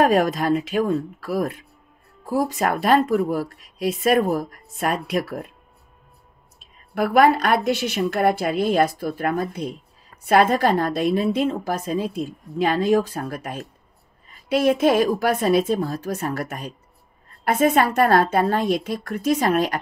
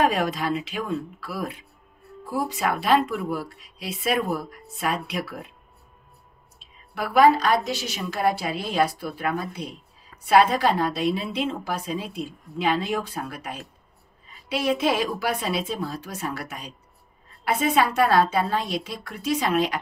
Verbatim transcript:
व्यवधान ठेवून कर. खूप सावधानपूर्वक हे सर्व साध्य कर. भगवान आद्य श्री शंकराचार्य या स्तोत्रामध्ये साधकांना दैनंदिन उपासनेतील ज्ञानयोग सांगत आहेत. ते येथे उपासनेचे महत्त्व सांगत आहेत. असे सांगताना त्यांना येथे कृती सांगणे